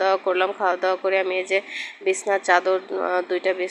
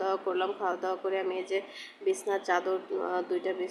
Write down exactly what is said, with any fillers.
দাওয়া করলাম। খাওয়া দাওয়া করে আমি এই যে বিছনার চাদর দুইটা